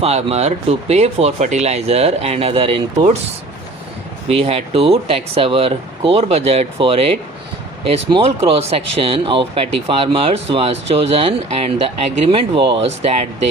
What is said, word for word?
farmer to pay for fertilizer and other inputs. We had to tax our core budget for it. A small cross section of petty farmers was chosen, and the agreement was that they